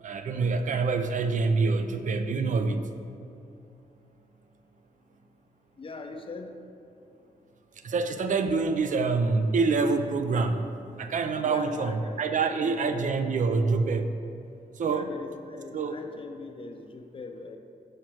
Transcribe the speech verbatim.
I don't know. I can't remember if it's I G N B or JUPEP. Do you know of it? Yeah, you said? I said she started doing this um A level program. I can't remember which Yeah, one. Either A- I G N B or JUPEP. yeah, there is So, there is so I G N B, there is JUPEB.